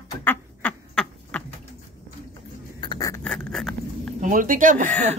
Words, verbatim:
Multi ka ba?